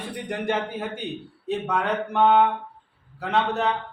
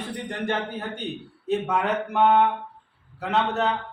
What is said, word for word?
અનુસૂચિત જનજાતિ હતી એ ભારતમાં ઘણા બધા